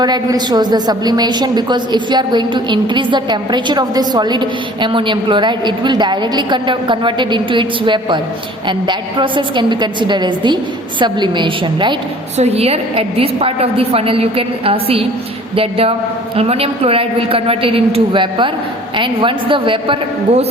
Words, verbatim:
That will show the sublimation, because if you are going to increase the temperature of the solid ammonium chloride, it will directly con- converted into its vapor, and that process can be considered as the sublimation, right? So here at this part of the funnel you can uh, see that the ammonium chloride will convert it into vapor, and once the vapor goes